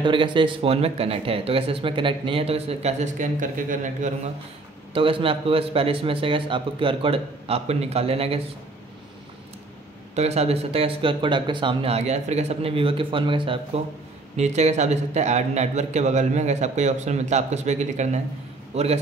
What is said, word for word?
Network कैसे इस phone में कनेक्ट है। तो कैसे इसमें कनेक्ट नहीं है तो कैसे स्कैन करके कनेक्ट करूँगा। तो कैसे मैं आपको बस पहले इसमें से कैसे आपको क्यू आर कोड आपको निकाल लेना है कैसे। तो कैसे आप देख सकते हैं कैसे क्यू आर कोड आपके सामने आ गया है। फिर कैसे अपने वीवो के फ़ोन में कैसे आपको नीचे कैसे आप देख सकते हैं ऐड नेटवर्क के बगल में कैसे आपको ये ऑप्शन मिलता है, आपको इस पर क्लिक करना है और